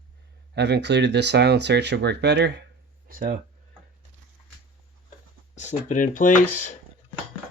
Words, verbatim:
I've included the silencer. It should work better. So slip it in place.